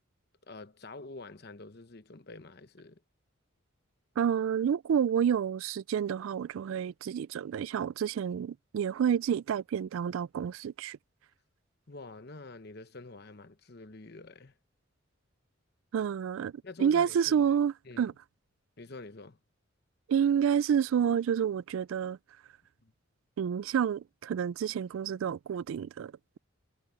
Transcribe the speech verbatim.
呃，早午晚餐都是自己准备吗？还是嗯，如果我有时间的话，我就会自己准备。像我之前也会自己带便当到公司去。哇，那你的生活还蛮自律的诶。嗯，那通应该是常你是说，嗯，嗯，你说你说，应该是说，就是我觉得，嗯，像可能之前公司都有固定的。